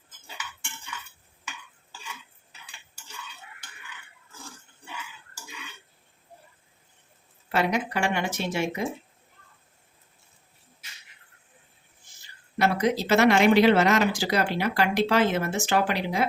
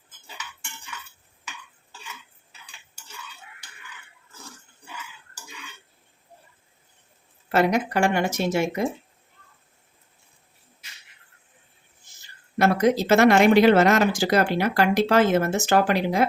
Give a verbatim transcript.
பாருங்கள், கலர் நல்லா சேஞ்ச் ஆகிருக்கு. நமக்கு இப்போ தான் நரைமுடிகள் வர ஆரம்பிச்சிருக்கு அப்படின்னா கண்டிப்பாக இதை வந்து ஸ்டாப் பண்ணிடுங்க.